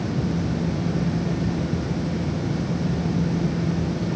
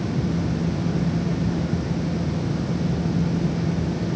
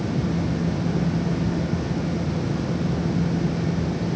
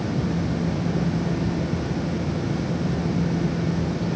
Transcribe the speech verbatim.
(no speech)